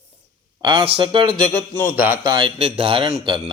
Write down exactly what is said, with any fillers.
આ સકળ જગતનો દાતા એટલે ધારણ કરનાર,